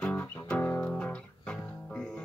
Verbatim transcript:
(no speech)